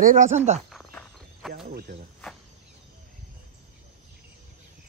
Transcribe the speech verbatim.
अरे रोशन था क्या हो तेरा